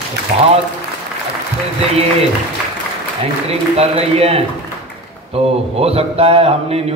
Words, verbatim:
बहुत अच्छे से ये एंकरिंग कर रही हैं, तो हो सकता है हमने